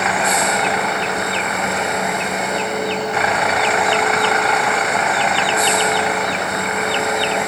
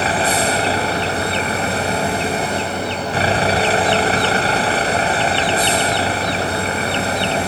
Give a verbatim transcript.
(no speech)